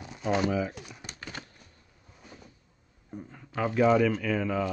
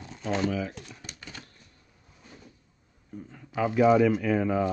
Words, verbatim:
R-Mac. I've got him in uh,